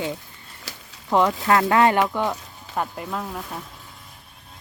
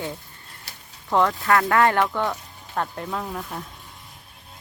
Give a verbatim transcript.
พอทานได้แล้วก็ตัดไปมั่งนะคะ